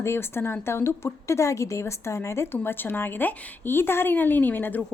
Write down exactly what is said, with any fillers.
ದೇವಸ್ಥಾನ ಅಂತ ಒಂದು ಪುಟ್ಟದಾಗಿ ದೇವಸ್ಥಾನ ಇದೆ, ತುಂಬ ಚೆನ್ನಾಗಿದೆ. ಈ ದಾರಿನಲ್ಲಿ ನೀವೇನಾದರೂ